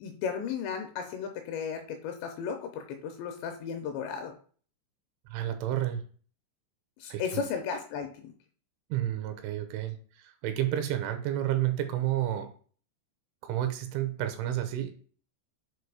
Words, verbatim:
y terminan haciéndote creer que tú estás loco porque tú lo estás viendo dorado. A la torre. Sí, Eso es el gaslighting. mm, okey, okey. Oye, qué impresionante, ¿no? Realmente cómo cómo existen personas así